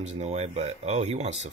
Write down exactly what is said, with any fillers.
in the way, but oh, he wants to